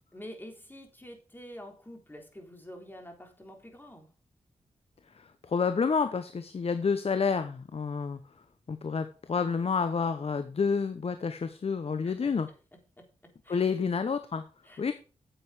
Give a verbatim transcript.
Mais et si tu étais en couple, est-ce que vous auriez un appartement plus grand? Probablement, parce que s'il y a deux salaires, on on pourrait probablement avoir, heu, deux boîtes à chaussures au lieu d'une, collées l'une à l'autre. Oui.